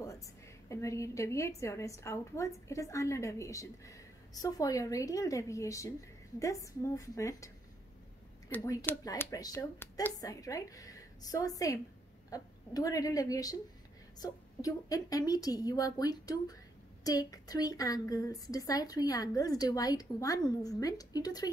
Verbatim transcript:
upwards. And when it deviates your wrist outwards, it is ulnar deviation. So for your radial deviation, this movement, I'm going to apply pressure this side, right? So same, uh, do a radial deviation. So you in M E T, you are going to take three angles, decide three angles, divide one movement into three